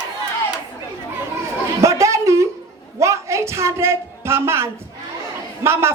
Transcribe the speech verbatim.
But then, what eight hundred per month. Mama